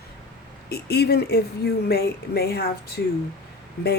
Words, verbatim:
even if you may may have to make